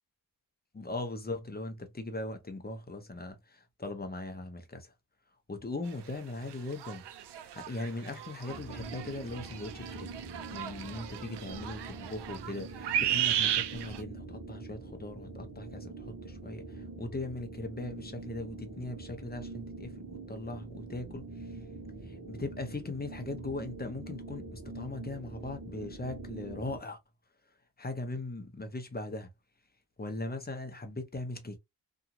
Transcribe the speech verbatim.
اه بالظبط، اللي هو انت بتيجي بقى وقت الجوع خلاص، انا طالبه معايا هعمل كذا، وتقوم وتعمل عادي جدا. يعني من احسن الحاجات اللي بحبها كده اللي هو سندوتش الفطير، يعني ان انت تيجي تعمله وتطبخه كده، كأنك محتاج تعمل جبنه وتقطع شويه خضار وهتقطع كذا وتحط شويه، وتعمل الكريبايه بالشكل ده وتتنيها بالشكل ده عشان تتقفل وتطلعها وتاكل. بتبقى في كميه حاجات جوه انت ممكن تكون مستطعمها كده مع بعض بشكل رائع، حاجه من مفيش بعدها. ولا مثلا حبيت تعمل كيك،